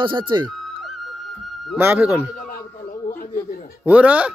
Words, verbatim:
साँच्चै म आफै गर्नु हो र